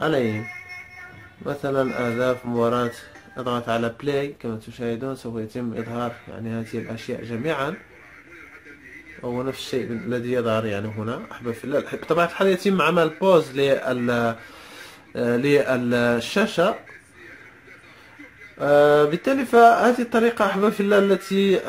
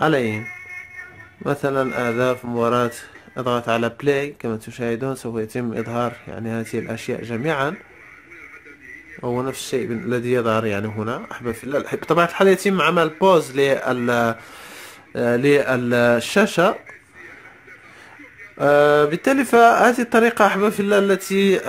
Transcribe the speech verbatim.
عليه. مثلا هذا في مباراة اضغط على بلاي كما تشاهدون سوف يتم إظهار يعني هذه الأشياء جميعا، وهو نفس الشيء الذي يظهر يعني هنا. أحباب في الله، بطبيعة الحال يتم عمل بوز لل للشاشة. بالتالي فهذه الطريقة أحباب في الله التي